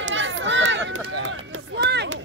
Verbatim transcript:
Slide! Slide!